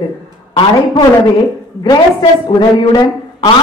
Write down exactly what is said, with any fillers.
அதை போலவே grace test உதவியுடன்